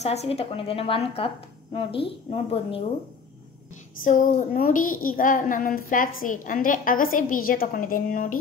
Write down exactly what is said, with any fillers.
ಸಾಸಿವೆ ತಗೊಂಡಿದ್ದೇನೆ ಒಂದು ಕಪ್ ನೋಡಿ ನೋಡಬಹುದು ನೀವು ಸೊ ನೋಡಿ ಈಗ ನಾನು ಒಂದು ಫ್ಲಾಕ್ಸ್ ಸೀಡ್ ಅಂದ್ರೆ ಅಗಸೆ ಬೀಜ ತಗೊಂಡಿದ್ದೇನೆ ನೋಡಿ